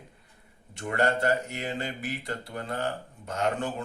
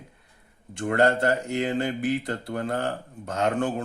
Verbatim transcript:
જોડાતા એ અને બી તત્વના ભારનો ગુણ